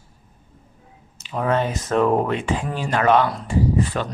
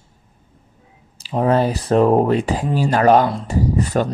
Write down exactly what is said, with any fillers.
Alright, so we're hanging around. So